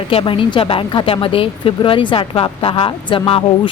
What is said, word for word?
लाडक्या बहिणींच्या बँक खात्यामध्ये फेब्रुवारीचा आठवा हप्ता हा जमा होऊ